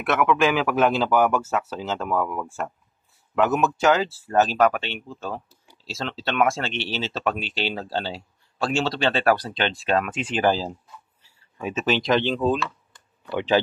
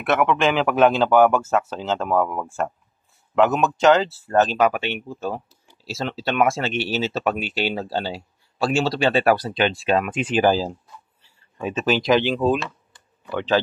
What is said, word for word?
Nagkakaproblema yung pag lagi napapabagsak, so ingatan mo mapapabagsak. Bago mag-charge, laging papatayin po to. Ito, ito naman kasi nag-iinit to pag hindi kayo nag, ano eh. Pag hindi mo ito pinatay tapos nag-charge ka, masisira yan. So, ito po yung charging hole or charging